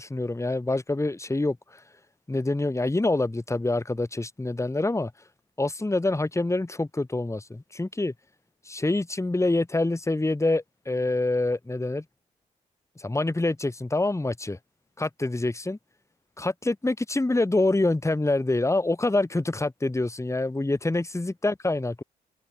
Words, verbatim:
düşünüyorum. Yani başka bir şey yok. Nedeni yok. Ya yine olabilir tabii arkada çeşitli nedenler ama asıl neden hakemlerin çok kötü olması. Çünkü şey için bile yeterli seviyede ee, ne denir? Mesela manipüle edeceksin, tamam mı, maçı? Katledeceksin. Katletmek için bile doğru yöntemler değil. Ha? O kadar kötü katlediyorsun yani, bu yeteneksizlikten kaynaklı.